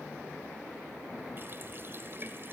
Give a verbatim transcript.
(no speech)